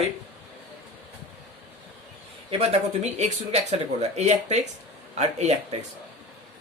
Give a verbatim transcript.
এবার দেখো তুমি এক্স গুলোকে একসাথে করে দাও, এই একটা এক্স আর এই একটা এক্স,